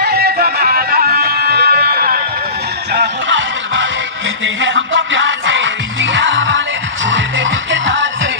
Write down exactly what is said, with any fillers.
कहते हैं हमको प्यार से इंडिया वाले, छुए थे दिल के तार से।